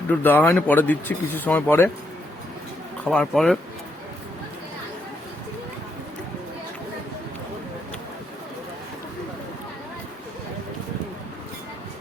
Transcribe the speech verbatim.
একটু দেওয়া হয়নি, পরে দিচ্ছি কিছু সময় পরে খাওয়ার পরে।